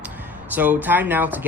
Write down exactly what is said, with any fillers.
So time now to get